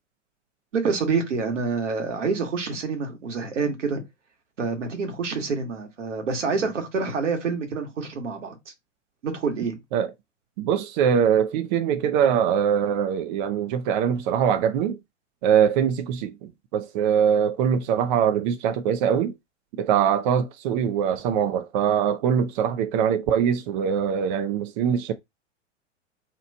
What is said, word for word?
لك يا صديقي، أنا عايز أخش سينما وزهقان كده. فما تيجي نخش سينما، فبس عايزك تقترح عليا فيلم كده نخشه مع بعض. ندخل إيه؟ آه، بص، آه، في فيلم كده. آه، يعني شفت اعلانه بصراحه وعجبني. آه، فيلم سيكو سيكو، بس آه، كله بصراحه الريفيوز بتاعته كويسه قوي، بتاع طه دسوقي وعصام عمر، فكله بصراحه بيتكلم عليه كويس، ويعني الممثلين الشك